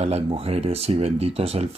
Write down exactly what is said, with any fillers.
a las mujeres y bendito es el